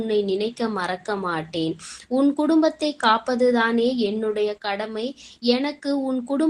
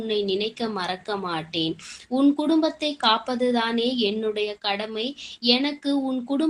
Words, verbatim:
உன்னை நினைக்க மறக்க மாட்டேன். உன் குடும்பத்தை காப்பதுதானே என்னுடைய கடமை. எனக்கு உன் குடும்ப